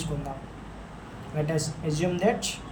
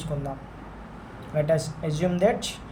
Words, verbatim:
తీసుకుందాం. Let us assume that